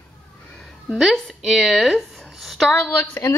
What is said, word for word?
This is Starlux in the